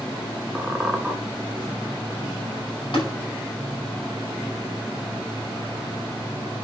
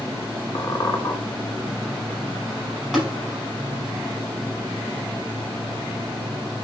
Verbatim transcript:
(no speech)